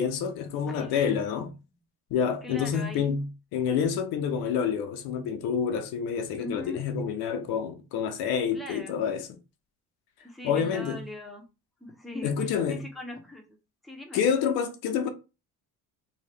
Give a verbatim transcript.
lienzo, que es como una Sí, tela, ¿no? Ya, claro, entonces hay. pin- en el lienzo pinto con el óleo, es una pintura así media seca que lo tienes que Ujú, combinar con, con aceite y claro, todo eso. sí, el Obviamente, óleo. Sí, sí, sí escúchame, conozco eso. Sí, dime. ¿qué otro pas- qué otro